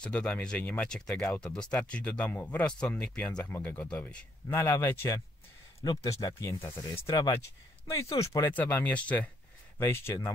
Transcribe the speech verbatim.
Co dodam, jeżeli nie macie tego auta dostarczyć do domu, w rozsądnych pieniądzach mogę go dowieźć na lawecie lub też dla klienta zarejestrować. No i cóż, polecam Wam jeszcze wejście na